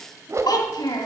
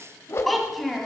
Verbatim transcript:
Eggner.